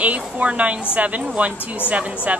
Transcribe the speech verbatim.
A four nine seven one two seven seven.